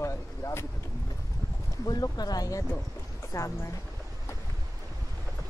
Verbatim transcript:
Grabe. Bulok na raya do. Summer.